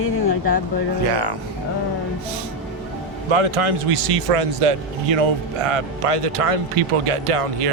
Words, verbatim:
Anything like that, but uh, yeah. Uh, a lot of times we see friends that, you know, uh, by the time people get down here,